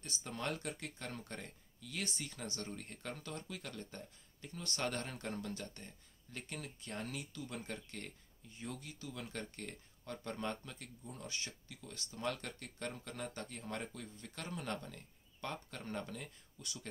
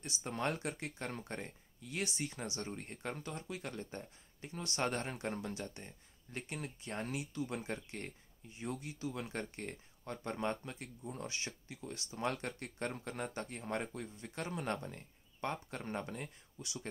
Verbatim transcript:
इस्तेमाल करके कर्म करें, ये सीखना ज़रूरी है। कर्म तो हर कोई कर लेता है, लेकिन वो साधारण कर्म बन जाते हैं। लेकिन ज्ञानी तू बन करके, योगी तू बन करके और परमात्मा के गुण और शक्ति को इस्तेमाल करके कर्म करना, ताकि हमारा कोई विकर्म ना बने, पाप कर्म ना बने, उसको